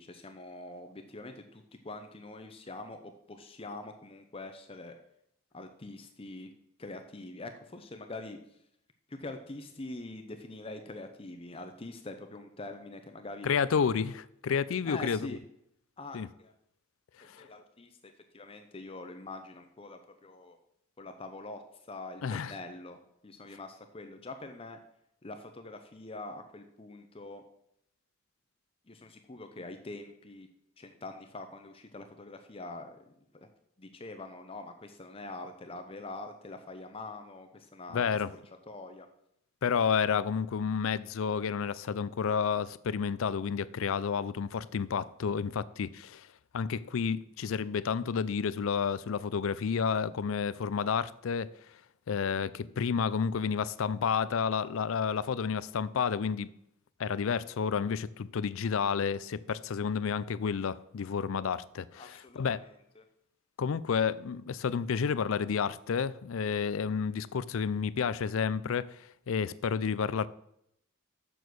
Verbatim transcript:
Cioè siamo obiettivamente tutti quanti noi siamo o possiamo comunque essere artisti creativi. Ecco, forse magari più che artisti definirei creativi. Artista è proprio un termine che magari... Creatori, creativi o Eh creatori? sì, Sì. anche. Perché l'artista effettivamente io lo immagino ancora proprio con la tavolozza e il pennello. Gli sono rimasto a quello. Già per me la fotografia a quel punto, io sono sicuro che ai tempi, cent'anni fa, quando è uscita la fotografia, eh, dicevano no, ma questa non è arte, la vera arte la fai a mano, questa è una Vero. scorciatoia. Però era comunque un mezzo che non era stato ancora sperimentato, quindi ha creato, ha avuto un forte impatto. Infatti, anche qui ci sarebbe tanto da dire sulla, sulla fotografia come forma d'arte, eh, che prima comunque veniva stampata, la, la- la foto veniva stampata, quindi era diverso. Ora invece è tutto digitale e si è persa, secondo me, anche quella di forma d'arte. Vabbè. Assolutamente. Comunque mh, è stato un piacere parlare di arte, eh, è un discorso che mi piace sempre e spero di riparlare